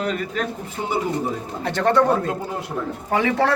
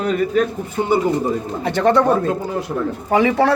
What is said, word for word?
ভিতরে খুব সুন্দর কবুতর। আচ্ছা, কত পড়বে? পনেরোশো টাকা। অনলি